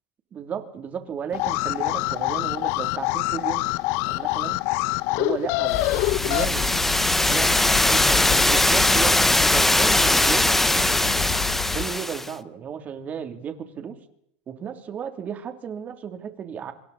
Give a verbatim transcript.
بالضبط، بالضبط، ولكن خلّي بالك هو زي ما باقول لك لو ساعتين كل يوم مثلًا هو لأ، هو بيعمل يعني أنت أنت في نفس الوقت ده اللي بيقدر يساعده، يعني هو شغال بياخد فلوس، وفي نفس الوقت بيحسّن من نفسه في الحتّة دي ع